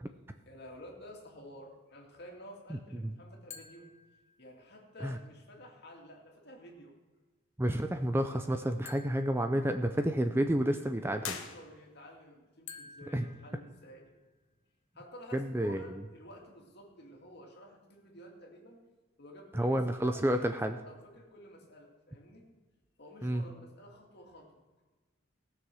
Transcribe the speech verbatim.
يا الاولاد ده يا اسطى حوار، انا متخيل ان هو في قلب الامتحان فاتح فيديو، يعني حتى مش فاتح حل، لا ده فاتح فيديو. مش فاتح ملخص مثلا حاجة حاجة معملة، ده فاتح الفيديو ولسه بيتعلم. ايوه بيتعلم بتمشي ازاي وبتتحل ازاي. حتى لاحظت بجد. ان هو الوقت بالظبط اللي هو شرحت فيه الفيديوهات تقريبا هو جاب هو كل اللي خلص فيه وقت الحل. مسألة او فاكر كل مسألة، فاهمني؟ فهو مشي ورا مم. المسألة خطوة خطوة.